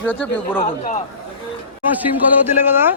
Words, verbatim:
হচ্ছে পুরো ফুল। আমার সিম কত দিলে কথা?